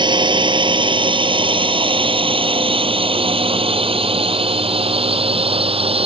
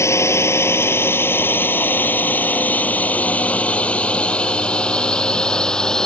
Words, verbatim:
(no speech)